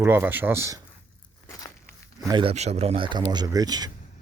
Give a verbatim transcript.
Królowa szos. Najlepsza brona jaka może być.